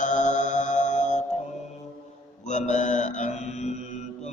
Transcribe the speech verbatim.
وما أنتم